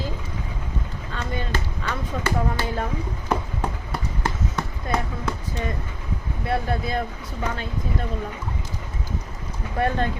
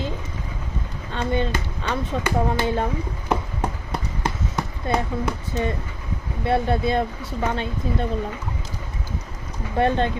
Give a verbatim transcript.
আমের আম শর্তা বানাইলাম। তো এখন হচ্ছে বেলটা দিয়ে কিছু বানাই চিন্তা করলাম, বেলটা কি